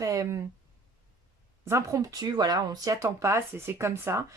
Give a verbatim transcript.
très impromptu, voilà, on s'y attend pas, c'est comme ça.